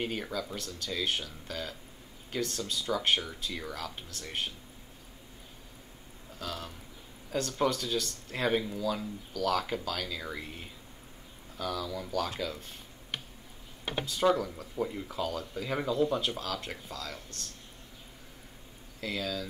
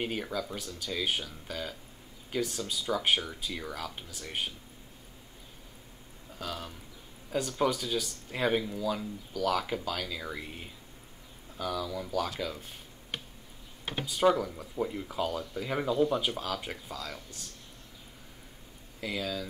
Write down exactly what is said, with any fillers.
immediate representation that gives some structure to your optimization. Um, as opposed to just having one block of binary, uh, one block of, I'm struggling with what you would call it, but having a whole bunch of object files. And